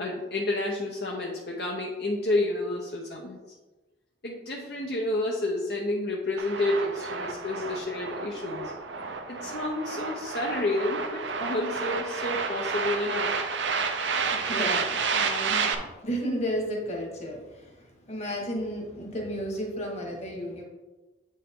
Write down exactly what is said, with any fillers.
and international summits becoming inter-universal summits. Like different universes sending representatives to discuss the shared issues. It sounds so surreal, but also so possible enough. Yeah, and then there's the culture. Imagine the music from another universe.